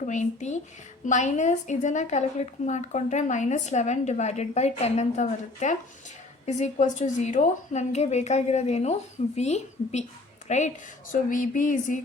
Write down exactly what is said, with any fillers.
Twenty minus ಇದನ್ನು calculate ಮಾಡಿಕೊಂಡ್ರೆ minus eleven divided by ten ಅಂತ ಬರುತ್ತೆ ಇಸ್ ಈಕ್ವಲ್ಸ್ ಟು ಝೀರೋ. ನನಗೆ ಬೇಕಾಗಿರೋದೇನು V B, right? So we B is